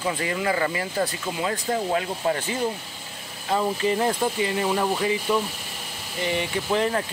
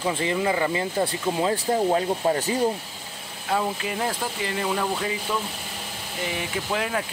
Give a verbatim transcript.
conseguir una herramienta así como esta o algo parecido, aunque en esta tiene un agujerito eh, que pueden aquí